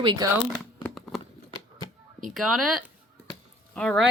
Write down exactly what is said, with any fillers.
we go. You got it? All right.